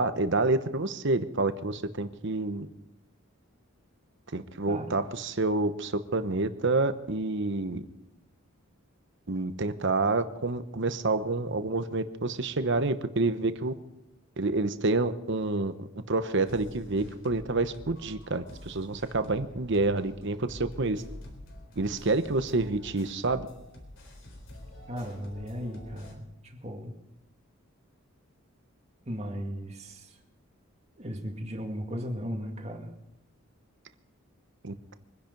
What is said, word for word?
ele dá a letra pra você, ele fala que você tem que tem que voltar pro seu, pro seu planeta e, e tentar com- começar algum, algum movimento pra vocês chegarem aí, porque ele vê que o, ele- eles têm um, um profeta ali que vê que o planeta vai explodir, cara, que as pessoas vão se acabar em, em guerra ali, que nem aconteceu com eles. Eles querem que você evite isso, sabe? Cara, mas e aí, cara? Tipo, mas eles me pediram alguma coisa não, né, cara?